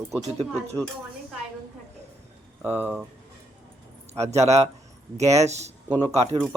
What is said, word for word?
কচুতে প্রচুর অনেক আয়রন থাকে। আর যারা গ্যাস কোনো কাঠের